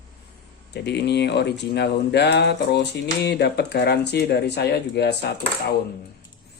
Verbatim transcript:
Jadi ini original Honda, terus ini dapat garansi dari saya juga satu tahun.